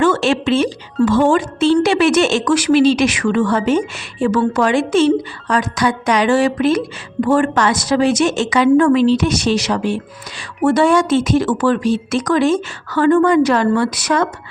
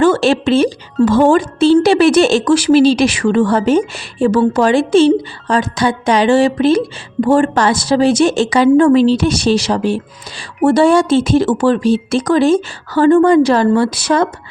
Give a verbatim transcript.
বারো এপ্রিল ভোর তিনটে বেজে একুশ মিনিটে শুরু হবে এবং পরের দিন অর্থাৎ তেরো এপ্রিল ভোর পাঁচটা বেজে একান্ন মিনিটে শেষ হবে। উদয়া তিথির উপর ভিত্তি করে হনুমান জন্মোৎসব